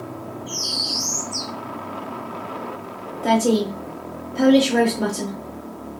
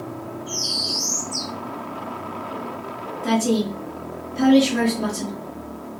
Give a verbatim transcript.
thirteen. Polish roast mutton.